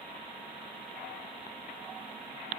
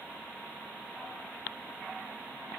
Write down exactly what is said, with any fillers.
(no speech)